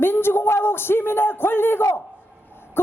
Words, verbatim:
민주공화국 시민의 권리고